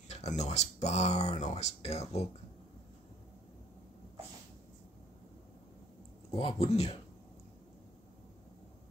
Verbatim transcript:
a nice bar, a nice outlook. Why wouldn't you?